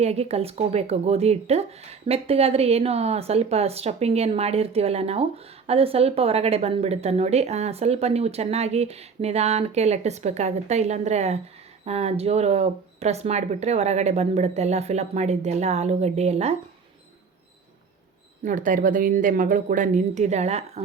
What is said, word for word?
ಾಗಿ ಕಲಿಸ್ಕೋಬೇಕು ಗೋಧಿ ಹಿಟ್ಟು. ಮೆತ್ತಗಾದರೆ ಏನು ಸ್ವಲ್ಪ ಸ್ಟಫಿಂಗ್ ಏನು ಮಾಡಿರ್ತೀವಲ್ಲ ನಾವು ಅದು ಸ್ವಲ್ಪ ಹೊರಗಡೆ ಬಂದುಬಿಡುತ್ತೆ ನೋಡಿ. ಸ್ವಲ್ಪ ನೀವು ಚೆನ್ನಾಗಿ ನಿಧಾನಕ್ಕೆ ಲಟ್ಟಿಸ್ಬೇಕಾಗುತ್ತೆ, ಇಲ್ಲಾಂದರೆ ಜೋರು ಪ್ರೆಸ್ ಮಾಡಿಬಿಟ್ರೆ ಹೊರಗಡೆ ಬಂದುಬಿಡುತ್ತೆ ಎಲ್ಲ ಫಿಲಪ್ ಮಾಡಿದ್ದೆಲ್ಲ ಆಲೂಗಡ್ಡೆ ಎಲ್ಲ. ನೋಡ್ತಾ ಇರ್ಬೋದು, ಹಿಂದೆ ಮಗಳು ಕೂಡ ನಿಂತಿದ್ದಾಳೆ.